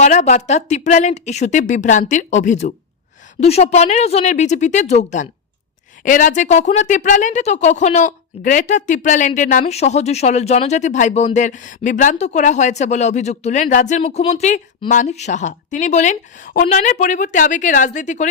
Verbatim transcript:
করা বার্তা ত্রিপুরাল্যান্ড ইস্যুতে বিভ্রান্তির অভিযোগ। দুশো পনেরো জনের বিজেপিতে যোগদান। এ রাজ্যে কখনো ত্রিপুরাল্যান্ডে তো কখনো গ্রেটার ত্রিপুরাল্যান্ডের নামে সহজ সরল জনজাতি ভাই বোনদের বিভ্রান্ত করা হয়েছে বলে অভিযোগ তুলেন রাজ্যের মুখ্যমন্ত্রী মানিক সাহা। তিনি বলেন, উন্নয়নের পরিবর্তে আবেগে রাজনীতি করে